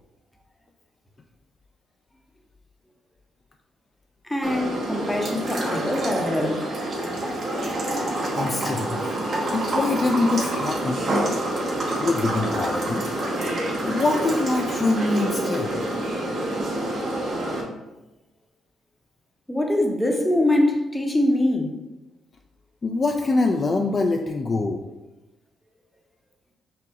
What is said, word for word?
And compassion for others as well. Absolutely. Before we get into starting, we begin gardening. What do you like truly instead? What is this moment teaching me? What can I learn by letting go?